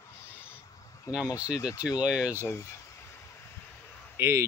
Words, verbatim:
You can almost see the two layers of age.